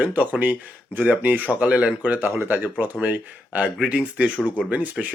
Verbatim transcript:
তখনই যদি আপনি সকালে ল্যান্ড করে তাহলে তাকে প্রথমেই গ্রিটিংস দিয়ে শুরু করবেন, স্পেশালি